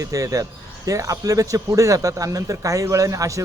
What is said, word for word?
इथे येतात ते आपल्यापेक्षा पुढे जातात आणि नंतर काही वेळाने असे